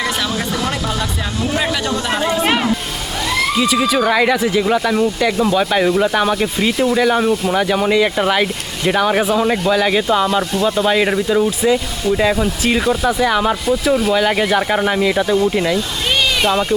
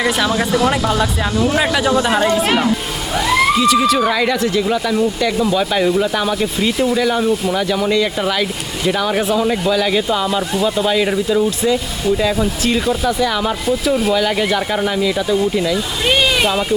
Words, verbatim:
আমার কাছে অনেক ভালো লাগছে, আমি অন্য একটা জগতে হারাই গেছিলাম। কিছু কিছু রাইড আছে যেগুলোতে আমি উঠতে একদম ভয় পাই, ওইগুলোতে আমাকে ফ্রিতে উঠেলে আমি উঠবো না। যেমন এই একটা রাইড যেটা আমার কাছে অনেক ভয় লাগে, তো আমার ফুফাতো ভাই এটার ভিতরে উঠছে, ওইটা এখন চিল করতেছে, আমার প্রচুর ভয় লাগে, যার কারণে আমি এটাতে উঠি নাই। তো আমাকে